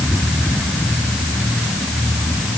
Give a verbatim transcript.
(no speech)